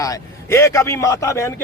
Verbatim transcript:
एक अभी माता बहन के